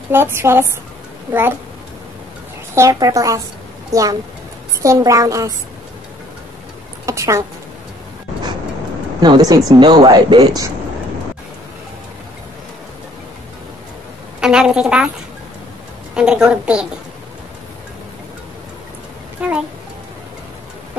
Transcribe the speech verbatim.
Lips reddish blood. Hair purple as yam. Skin brown as a trunk. No, this ain't Snow White, bitch. I'm now gonna take a bath. I'm gonna go to bed. Alright.